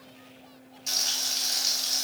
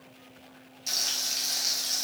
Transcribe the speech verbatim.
(no speech)